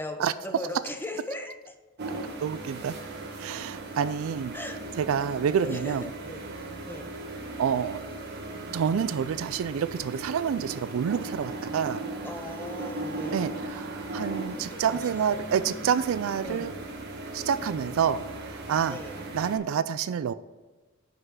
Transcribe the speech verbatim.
가지고 이렇게. 너무 웃긴다. 아니 제가 왜 그러냐면 어 저는 저를 자신을 이렇게 저를 사랑하는지 제가 모르고 살아왔다가 어. 네, 한 직장 생활, 에, 직장 생활을 시작하면서 아 나는 나 자신을 너